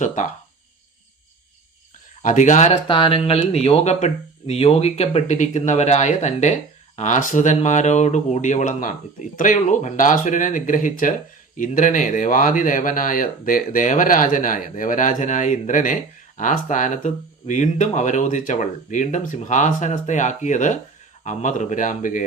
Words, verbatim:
കൃത. അധികാരസ്ഥാനങ്ങളിൽ നിയോഗപ്പെ നിയോഗിക്കപ്പെട്ടിരിക്കുന്നവരായ തൻ്റെ ആശ്രിതന്മാരോട് കൂടിയവളെന്നാണ്. ഇത്രയേ ഉള്ളൂ. ഭണ്ഡാസുരനെ നിഗ്രഹിച്ച് ഇന്ദ്രനെ, ദേവാദിദേവനായ ദേവരാജനായ ദേവരാജനായ ഇന്ദ്രനെ ആ സ്ഥാനത്ത് വീണ്ടും അവരോധിച്ചവൾ, വീണ്ടും സിംഹാസനസ്ഥയാക്കിയത് അമ്മ ത്രിപുരാംബികയാണ്.